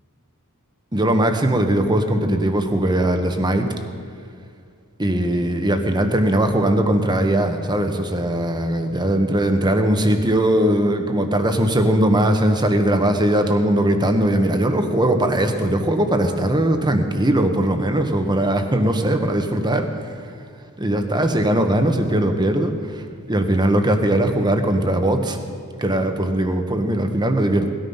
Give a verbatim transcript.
Yo lo máximo de videojuegos competitivos jugué al Smite y, y al final terminaba jugando contra I A, ¿sabes? O sea, ya entre entrar en un sitio, como tardas un segundo más en salir de la base y ya todo el mundo gritando, y mira, yo no juego para esto, yo juego para estar tranquilo, por lo menos, o para, no sé, para disfrutar. Y ya está, si gano, gano, si pierdo, pierdo. Y al final lo que hacía era jugar contra bots, que era, pues digo, pues mira, al final me divierto.